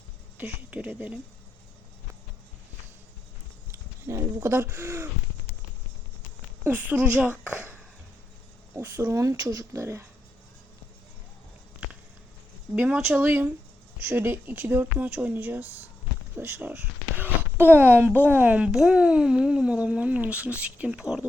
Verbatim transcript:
Teşekkür ederim. Yani bu kadar osuracak. Osurmanın çocukları. Bir maç alayım. Şöyle iki dört maç oynayacağız. Arkadaşlar. Bom bom bom. Oğlum adamların anasını siktim, pardon.